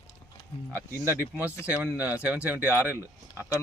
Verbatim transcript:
ఆ కింద dip most seven seven seventy RL అక్కడ